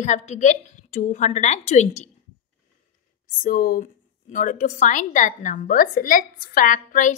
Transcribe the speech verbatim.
we have to get two hundred twenty. So in order to find that numbers, let's factorize